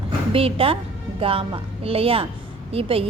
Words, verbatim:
Beta gamma இல்லையா? இப்போ